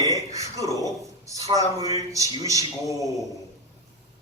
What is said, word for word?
흙으로 사람을 지으시고